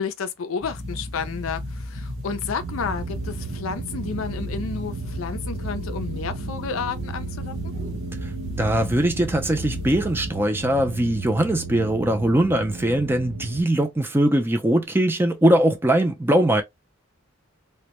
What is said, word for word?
ich das Beobachten spannender. Und sag mal, gibt es Pflanzen, die man im Innenhof pflanzen könnte, um mehr Vogelarten anzulocken? Da würde ich dir tatsächlich Beerensträucher wie Johannisbeere oder Holunder empfehlen, denn die locken Vögel wie Rotkehlchen oder auch Blei Blaumei